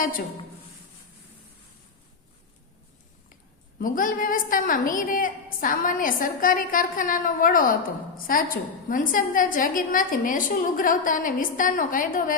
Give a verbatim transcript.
સાચું. મુગલ વ્યવસ્થામાં મીર એ સામાન્ય સરકારી કારખાનાનો વડો હતો. સાચું. મનસબદાર જાગીરમાંથી મહેસૂલ ઉઘરાવતા અને વિસ્તારનો કાયદો